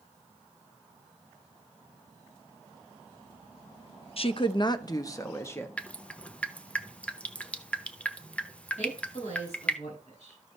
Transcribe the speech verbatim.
She could not do so as yet. Baked fillets of whitefish.